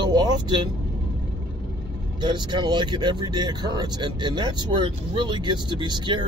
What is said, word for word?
so often that it's kind of like an everyday occurrence. And, and that's where it really gets to be scary.